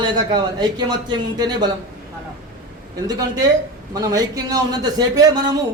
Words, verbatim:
లేదా కావాలి. ఐక్యమత్యంగా ఉంటేనే బలం. ఎందుకంటే మనం ఐక్యంగా ఉన్నంతసేపే మనము